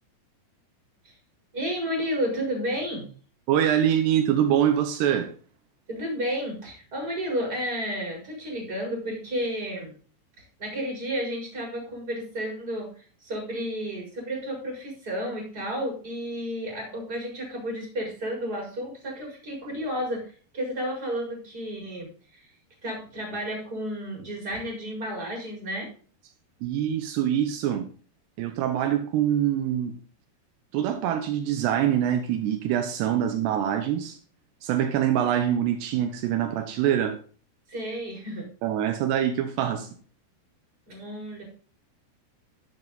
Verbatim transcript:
Ei, Murilo, tudo bem? Oi, Aline, tudo bom e você? Tudo bem. Ô, Murilo, é, tô te ligando porque naquele dia a gente estava conversando sobre, sobre a tua profissão e tal, e a, a gente acabou dispersando o assunto, só que eu fiquei curiosa, porque você estava falando que, que tá- trabalha com designer de embalagens, né? Isso, isso. Eu trabalho com toda a parte de design, né, que- e criação das embalagens. Sabe aquela embalagem bonitinha que você vê na prateleira? Sei. Então, é essa daí que eu faço. Olha.